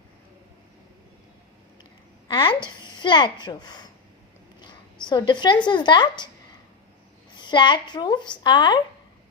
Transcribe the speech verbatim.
and flat roof. So difference is that flat roofs are